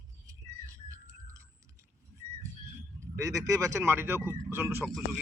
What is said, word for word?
এই দেখতেই পাচ্ছেন মাটিটাও খুব প্রচণ্ড শক্ত শুকিয়ে